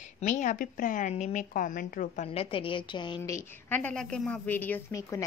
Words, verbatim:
మీ అభిప్రాయాన్ని మీ కామెంట్ రూపంలో తెలియజేయండి. అండ్ అలాగే మా వీడియోస్ మీకు